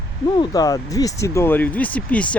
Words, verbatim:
Ну так, двісті доларів, двісті п'ятдесят.